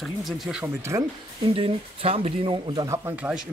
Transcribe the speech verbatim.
Batterien sind hier schon mit drin in den Fernbedienungen und dann hat man gleich im